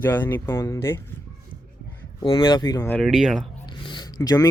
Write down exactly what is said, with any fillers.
ਜ਼ਿਆਦਾ ਨਹੀਂ ਪਾਉਣ ਦਿੰਦੇ, ਉਵੇਂ ਦਾ ਫੀਲ ਆਉਂਦਾ ਰੇਹੜੀ ਵਾਲਾ ਜਮੀ